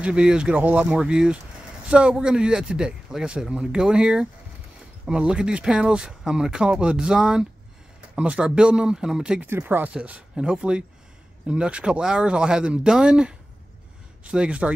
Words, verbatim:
videos get a whole lot more views. So we're going to do that today. Like I said, I'm going to go in here, I'm going to look at these panels, I'm going to come up with a design, I'm going to start building them, and I'm going to take you through the process. And hopefully in the next couple hours I'll have them done so they can start